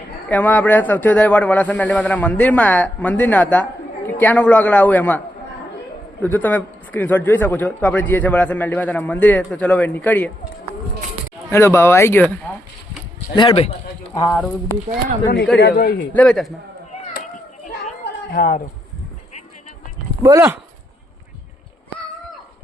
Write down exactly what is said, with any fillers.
એમાં આપણે સૌથી વધારે વાર વડાસર મેલી માતાના મંદિરમાં મંદિરના હતા કે ક્યાંનો વ્લોગ લાવું એમાં તો જો તમે સ્ક્રીનશોટ જોઈ શકો છો તો આપણે જઈએ છીએ વડાસર મેલી માતાના મંદિરે તો ચલો ભાઈ નીકળીએ હેલો ભાવ આવી ગયો લેહાર ભાઈ હારું નીકળીએ લે ભાઈ ચશ્મા હારું બોલો